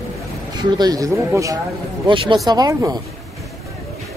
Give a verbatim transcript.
Şurada yiyeceğiz ama boş boş masa var mı?